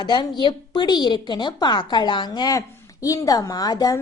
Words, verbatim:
மாதம் எப்படி இருக்குன்னு பார்க்கலாங்க. இந்த மாதம்